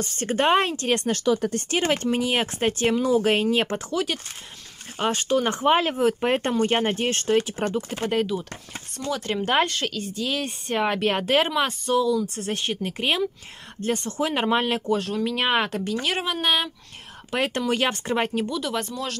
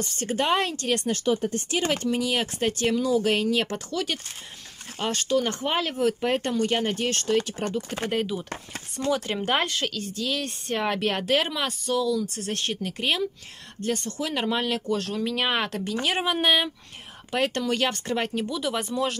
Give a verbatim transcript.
Всегда интересно что-то тестировать. Мне, кстати, многое не подходит, что нахваливают, поэтому я надеюсь, что эти продукты подойдут. Смотрим дальше. И здесь Биодерма солнцезащитный крем для сухой нормальной кожи. У меня комбинированная, поэтому я вскрывать не буду. Возможно,